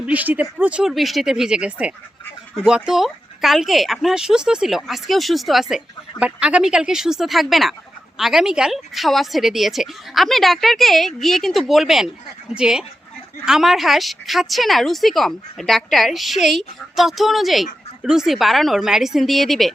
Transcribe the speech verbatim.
বৃষ্টিতে প্রচুর বৃষ্টিতে ভিজে গেছে। গত কালকে আপনারা সুস্থ ছিল, আজকেও সুস্থ আছে, বাট আগামীকালকে সুস্থ থাকবে না, আগামীকাল খাওয়া ছেড়ে দিয়েছে। আপনি ডাক্তারকে গিয়ে কিন্তু বলবেন যে আমার হাঁস খাচ্ছে না, রুচি কম, ডাক্তার সেই তথ্য অনুযায়ী রুচি বাড়ানোর মেডিসিন দিয়ে দিবে।